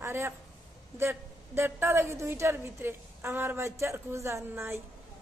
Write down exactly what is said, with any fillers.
আরে দেড়টা দেখি দুইটার ভিতরে আমার বাচ্চার খোঁজ আর নাই।